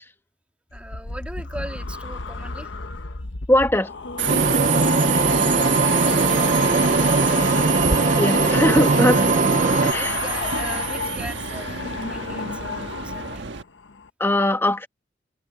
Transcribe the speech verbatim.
Uh, what do we call H two O commonly? Water. Yes. Which gas? Uh, which gas uh, mainly it's uh, used? Uh, oxygen.